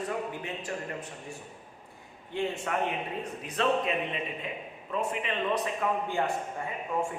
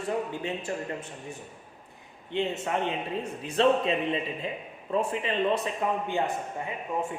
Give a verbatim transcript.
Reserve, debenture redemption reserve, ये सारी entries reserve के रिलेटेड है। प्रॉफिट एंड लॉस अकाउंट भी आ सकता है, प्रॉफिट